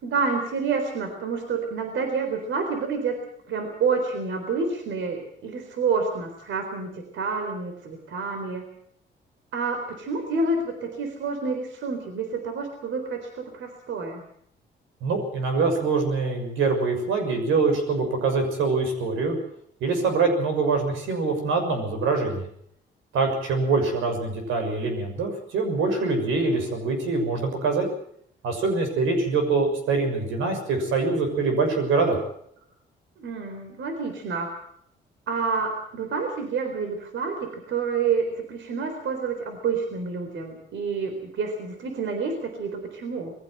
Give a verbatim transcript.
Да, интересно, потому что вот иногда первые флаги выглядят прям очень необычные или сложно, с разными деталями, цветами. А почему делают вот такие сложные рисунки, вместо того, чтобы выбрать что-то простое? Ну, иногда сложные гербы и флаги делают, чтобы показать целую историю или собрать много важных символов на одном изображении. Так, чем больше разных деталей и элементов, тем больше людей или событий можно показать. Особенно если речь идет о старинных династиях, союзах или больших городах. М, логично. А бывают ли гербы или флаги, которые запрещено использовать обычным людям? И если действительно есть такие, то почему?